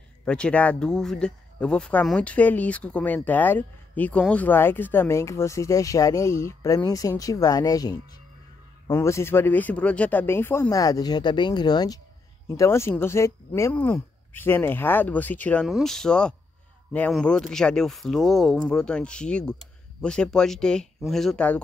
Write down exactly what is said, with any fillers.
para tirar a dúvida. Eu vou ficar muito feliz com o comentário e com os likes também que vocês deixarem aí para me incentivar, né, gente? Como vocês podem ver, esse broto já tá bem formado, já tá bem grande. Então, assim, você mesmo sendo errado, você tirando um só, né, um broto que já deu flor, um broto antigo, você pode ter um resultado